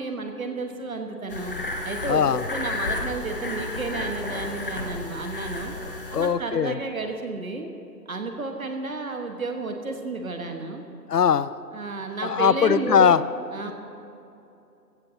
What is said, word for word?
మనకేం తెలుసు అందుతాను. అయితే వచ్చేస్తే నా మొదటి నెల జీతం నీకేనా అని దాన్ని దాన్ని అన్నాను. సరదాగా గడిచింది. అనుకోకుండా ఉద్యోగం వచ్చేసింది కూడాను. అప్పుడు ఇంకా